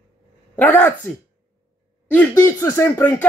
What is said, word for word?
Ragazzi, il Diz è sempre in casa.